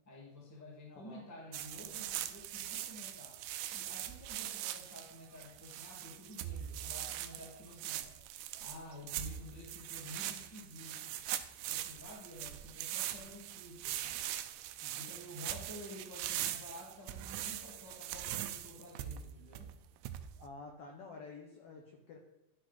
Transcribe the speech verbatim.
Aí você vai ver uhum. comentários de outras pessoas que vão comentar. Assim que você vai achar comentário que você abre, tudo bem, você vai comentar que você ah, o livro desse foi muito esquisito. Você vai ver, você vai fazer um estudo. Então eu volto a ler o que você fala, tá fazendo isso para a própria pessoa lá dentro, entendeu? Ah, tá. Não, era isso. É, tipo, que